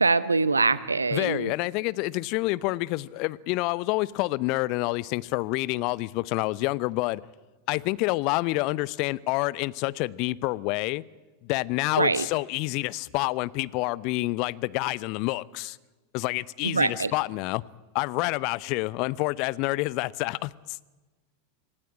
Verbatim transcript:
sadly lacking. Very, and I think it's it's extremely important because, you know, I was always called a nerd and all these things for reading all these books when I was younger, but I think it allowed me to understand art in such a deeper way that now right. it's so easy to spot when people are being like the guys in the books. It's like it's easy right. to spot now. I've read about you, unfortunately, as nerdy as that sounds.